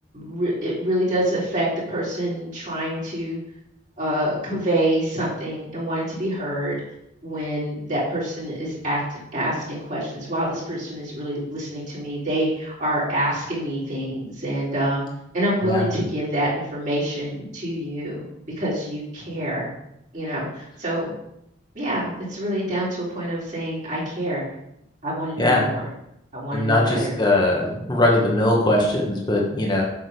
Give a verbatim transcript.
re- it really does affect the person trying to uh, convey something and wanting to be heard when that person is act, asking questions. Wow, this person is really listening to me. They are asking me things, and um, and I'm willing to Exactly. give that information to you because you care. You know, so yeah, it's really down to a point of saying, I care. I want to know Yeah, more. I want to and know not just, better. uh, run-of-the-mill questions, but, you know